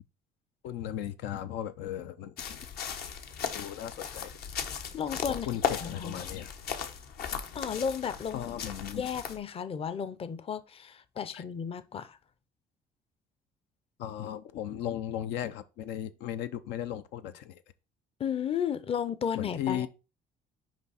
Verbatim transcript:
หุ้นอเมริกาเพราะแบบเออมันดูน่าสนใจลงตัวไหนหุ้นเทคอะไรประมาณนี้อ๋อลงแบบลงแยกไหมคะหรือว่าลงเป็นพวกดัชนีมากกว่าเออผมลงลงแยกครับไม่ได้ไม่ได้ดูไม่ได้ลงพวกดัชนีเลยอืมลงตัวไหนไป